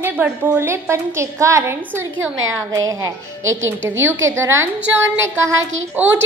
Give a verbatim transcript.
अपने बड़बोलेपन के कारण सुर्खियों में आ गए हैं। एक इंटरव्यू के दौरान जॉन ने कहा कि